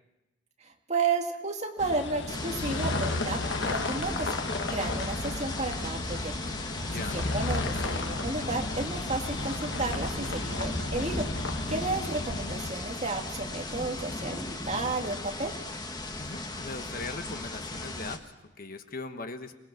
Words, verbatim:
Pues usa un cuaderno exclusivo o una agenda con notas, creando una sesión para cada proyecto. Si Ya. siempre anotas en el mismo lugar, es muy fácil consultarlas y seguir el hilo. ¿Quieres recomendaciones de apps o métodos, ya sea digital o en papel? Ujú. Me gustaría recomendaciones de apps, porque yo escribo en varios dispositivos